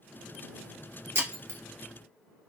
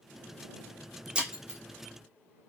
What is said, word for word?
(no speech)